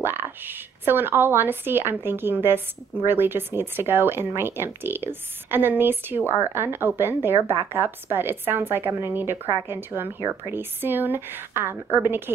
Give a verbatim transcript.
lash. So in all honesty, I'm thinking this really just needs to go in my empties. And then these two are unopened. They are backups, but it sounds like I'm going to need to crack into them here pretty soon. Um, Urban Decay